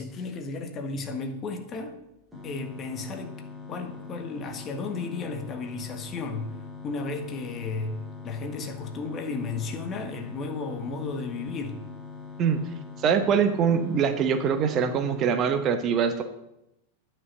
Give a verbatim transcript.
tiene que llegar a estabilizar. Me cuesta eh, pensar cuál, cuál, hacia dónde iría la estabilización una vez que la gente se acostumbra y dimensiona el nuevo modo de vivir. Mm, ¿Sabes cuáles son las que yo creo que serán como que las más lucrativas?